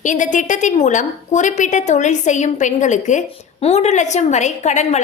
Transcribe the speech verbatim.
இந்த திட்டத்தின் மூலம் குறிப்பிட்ட தொழில் செய்யும் பெண்களுக்கு மூன்று லட்சம் வரை கடன்